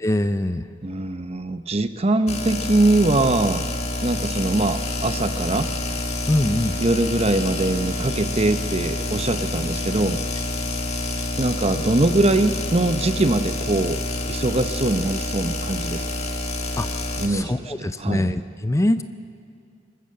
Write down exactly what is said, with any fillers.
ええ。うーん、時間的には、なんかその、まあ、朝からうんうん。夜ぐらいまでにかけてっておっしゃってたんですけど、なんかどのぐらいの時期までこう、忙しそうになりそうな感じですか？あ、イメージとして。そうですはい。ね。イメージ